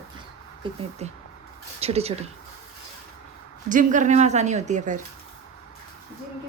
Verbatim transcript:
इतने इतने छोटे छोटे। जिम करने में आसानी होती है फिर। जिम